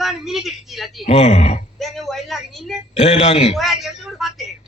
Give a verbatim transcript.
ගන්න මිනිත්තු දීලා තියෙනවා. ඔව්. දැන් ඒ වයිල් ලාගෙන ඉන්නේ. එහෙනම් ඔයා ගෙවතුනට පත් වෙනවා.